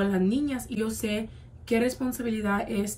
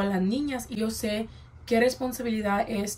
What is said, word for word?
las niñas y yo sé qué responsabilidad es